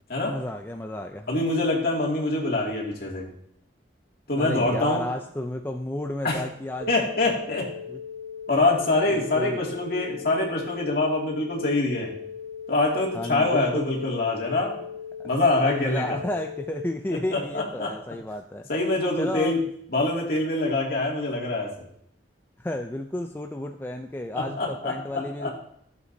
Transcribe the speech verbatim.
है ना? मजा आ गया, मजा आ गया। अभी मुझे लगता है मम्मी मुझे बुला रही है पीछे से, तो मैं दौड़ता हूँ। आज तो मेरे को मूड में था कि आज और आज सारे सारे क्वेश्चनों के सारे प्रश्नों के जवाब आपने बिल्कुल सही दिए हैं, तो आज तो छाया हुआ है, तो बिल्कुल आज है ना, मजा आ रहा है खेलने का। सही बात है, सही में जो तेल बालों में तेल वेल लगा के आया मुझे लग रहा है ऐसा। बिल्कुल सूट बूट पहन के, आज तो पैंट वाली भी